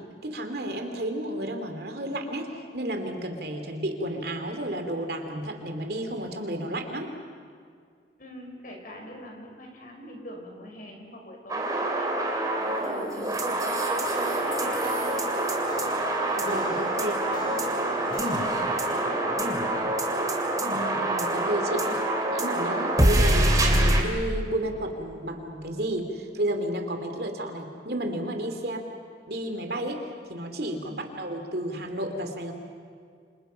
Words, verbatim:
Cái tháng này em thấy mọi người đang bảo nó hơi lạnh ấy, nên là mình cần phải chuẩn bị quần áo rồi là đồ đạc cẩn thận để mà đi không ở trong đấy nó lạnh lắm. Ừm, kể cả như là một hai tháng bình thường ở mùa hè nhưng mà buổi tối thì vẫn lạnh nha. Trời chiều nay buổi chiều nó sẽ rất là lạnh luôn. Ừm, Ôi chị ơi, em bảo nhá, bây giờ mình chọn đi Buôn Ma Thuột bằng cái gì? Bây giờ mình đang có mấy cái lựa chọn này. Nhưng mà nếu mà đi xe, đi máy bay ấy, thì nó chỉ có bắt đầu từ Hà Nội và Sài